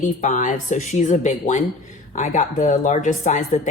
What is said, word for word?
eighty-five, so she's a big one. I got the largest size that they